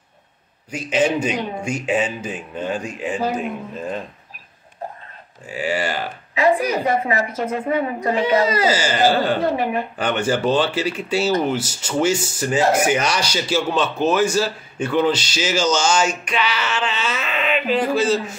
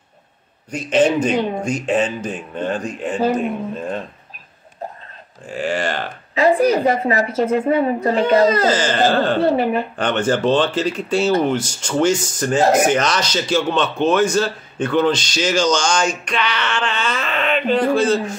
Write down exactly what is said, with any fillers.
The ending, the ending, né? The ending, né? É. Às vezes é o final, porque às vezes não é muito legal. É. O filme, né? Ah, mas é bom aquele que tem os twists, né? Que você acha que é alguma coisa e quando chega lá e caraca, coisa...